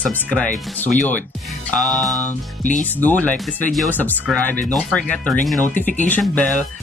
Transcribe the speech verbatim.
subscribe. So yun, um, please do like this video, subscribe, and don't forget to ring the notification bell